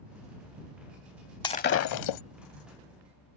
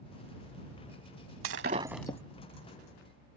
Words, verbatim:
(no speech)